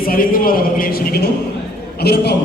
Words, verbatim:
സാന്നിധ്യമാർ അവர்களെ ക്ഷണിക്കുന്നു. അതിനൊപ്പം